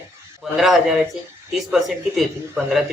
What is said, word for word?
पंधरा हजाराचे तीस पर्सेंट किती होतील? पंधरा ते